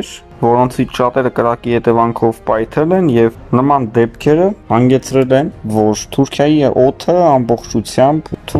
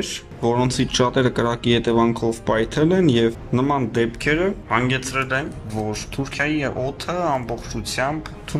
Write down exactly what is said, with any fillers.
որոնցից շատերը կրակի հետևանքով պայթել են եւ նման դեպքերը հանգեցրել են, որ Թուրքիայի օդը ամբողջությամբ